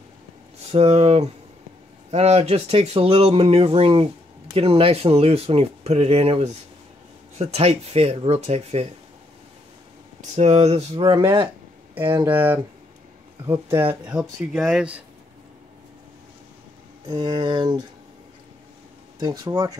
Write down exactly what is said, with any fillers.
So, I don't know, it just takes a little maneuvering, get them nice and loose when you put it in. It was, it's a tight fit, real tight fit. So this is where I'm at, and uh, I hope that helps you guys. And thanks for watching.